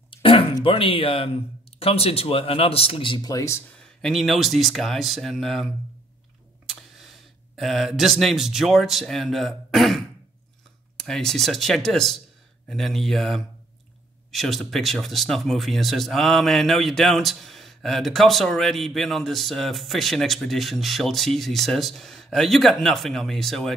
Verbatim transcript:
Bernie um, comes into a, another sleazy place, and he knows these guys. And um, uh, this name's George, and uh, he says, "Check this," and then he uh, shows the picture of the snuff movie and says, "Ah, man, no, you don't. Uh, the cops already been on this uh, fishing expedition, Schultz," he says. Uh, "you got nothing on me, so uh,